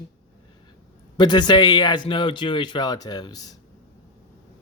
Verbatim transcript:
But to say he has no Jewish relatives.